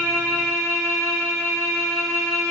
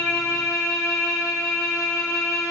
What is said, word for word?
(no speech)